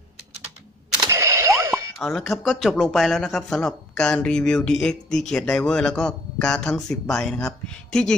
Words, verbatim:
เอาละครับก็จบลงไปแล้วนะครับสำหรับการรีวิว ดี เอ็กซ์ Decade Diver แล้วก็การ์ดทั้งสิบใบนะครับที่จริง